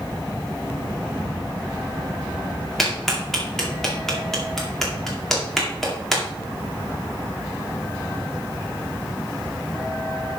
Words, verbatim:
(no speech)